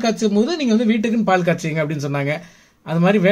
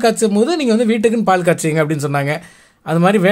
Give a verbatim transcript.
காய்ச்சும் போது நீங்கள் வந்து வீட்டுக்குன்னு பால் காய்ச்சிங்க அப்படின்னு சொன்னாங்க. அது மாதிரி